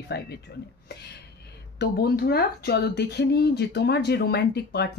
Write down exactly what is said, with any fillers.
Five এর জন্য। তো বন্ধুরা চলো দেখে নিই যে তোমার যে রোম্যান্টিক পার্টনার